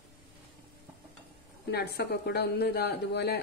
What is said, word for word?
nuts ഒക്കെ കൂടെ ഒന്ന് ഇതാ ഇതുപോലെ